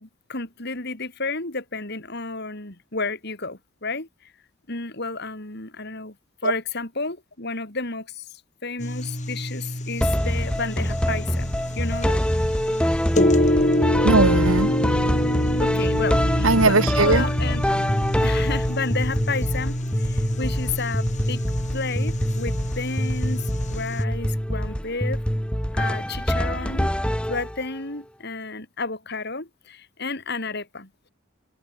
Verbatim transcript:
completely different depending on where you go, right? Mm, well, um, I don't know. For example, one of the most famous dishes is the bandeja paisa. You know that? No, Okay, well, I never you know, hear. and bandeja paisa, which is a big plate with beans, rice, ground beef, uh, chicharron, plantain, and avocado, and an arepa.